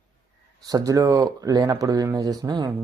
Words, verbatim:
సజ్జలు లేనప్పుడు ఇమేజెస్ని